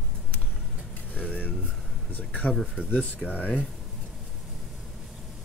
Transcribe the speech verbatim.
And then there's a cover for this guy.